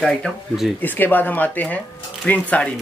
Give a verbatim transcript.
Item जी। इसके बाद हम आते हैं प्रिंट साड़ी में।